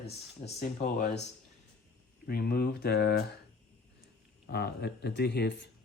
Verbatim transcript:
It's as simple as remove the uh, adhesive